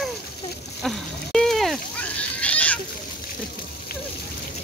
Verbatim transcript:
Yeah.